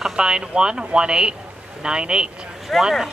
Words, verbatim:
Combined one one eight nine eight. one